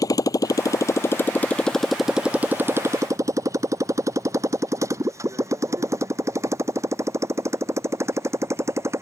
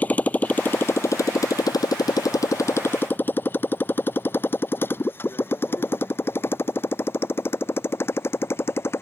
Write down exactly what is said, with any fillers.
(no speech)